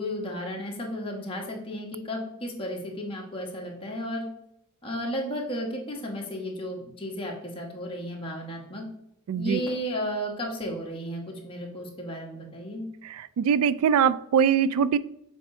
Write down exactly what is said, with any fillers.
कोई उदाहरण ऐसा समझा सकती हैं कि कब किस परिस्थिति में आपको ऐसा लगता है और अ, लगभग कितने समय से ये जो चीज़ें आपके साथ हो रही हैं भावनात्मक, जी। ये अ, कब से हो रही हैं? कुछ मेरे को उसके बारे में बताइए। जी देखिए ना, आप कोई छोटी